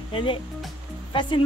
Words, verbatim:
Elle est facilement